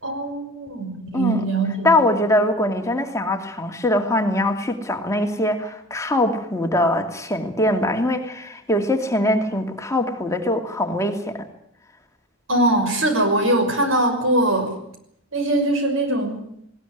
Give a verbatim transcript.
哦，嗯，了解。但我觉得，如果你真的想要尝试的话，你要去找那些靠谱的浅店吧，因为有些浅店挺不靠谱的，就很危险。哦，是的，我有看到过那些就是那种。